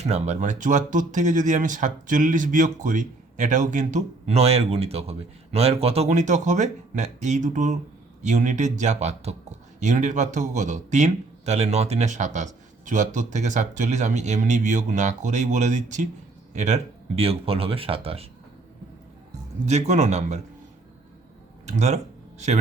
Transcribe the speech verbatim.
Number, মানে চুয়াত্তর থেকে যদি আমি সাতচল্লিশ বিয়োগ করি এটাও কিন্তু নয়ের গুণিতক হবে। নয়ের কত গুণিতক হবে না এই দুটো ইউনিটের যা পার্থক্য, ইউনিটের পার্থক্য কত তিন, তাহলে ন তিনে সাতাশ। চুয়াত্তর থেকে সাতচল্লিশ আমি এমনি বিয়োগ না করেই বলে দিচ্ছি এটার বিয়োগফল হবে সাতাশ। যে কোনো নাম্বার ধরো